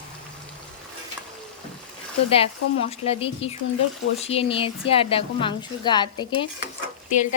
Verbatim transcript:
তো দেখো মশলা দিয়ে কি সুন্দর কষিয়ে নিয়েছি, আর দেখো মাংসের গা থেকে তেলটা